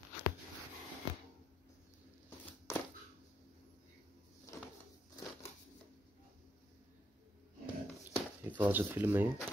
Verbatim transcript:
हिफाजत फिल्म है।